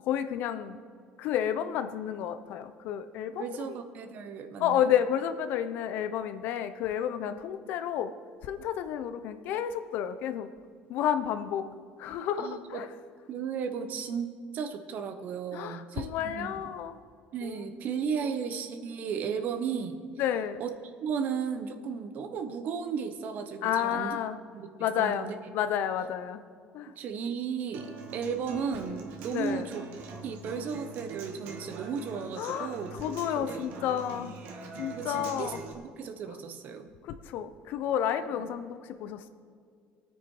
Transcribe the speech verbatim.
거의 그냥 그 앨범만 듣는 것 같아요. 그 앨범? Birds of a Feather. 어, 어, 네, Birds of a Feather 있는 앨범인데 그 앨범을 그냥 통째로 순차재생으로 그냥 계속 들어요. 계속 무한 반복. 아, 그 앨범 진짜 좋더라고요. 정말요? 네, 빌리 아일리시 앨범이 네. 어떤 거는 조금 너무 무거운 게 있어가지고 아, 잘 안 듣는 것도 맞아요. 있었는데 맞아요, 맞아요. 이 앨범은 너무 네. 좋고 이 Birds of a Feather 저는 진짜 너무 좋아가지고 저도요, 진짜. 진짜. 계속 반복해서 들었었어요. 그쵸. 그거 라이브 영상도 혹시 보셨어요?